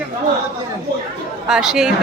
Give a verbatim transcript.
পাশেই